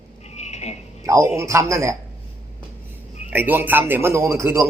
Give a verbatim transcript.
เอาองค์ธรรมนั่นแหละไอ้ดวงธรรมเนี่ยมโนมันคือดวง